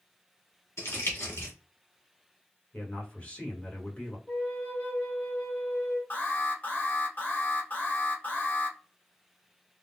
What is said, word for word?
He had not foreseen that it would be like...